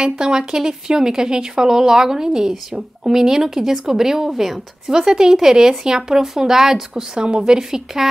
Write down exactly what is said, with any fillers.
Então, aquele filme que a gente falou logo no início, O Menino que Descobriu o Vento. Se você tem interesse em aprofundar a discussão ou verificar